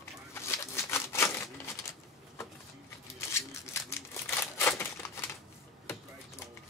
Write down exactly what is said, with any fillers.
The strike zone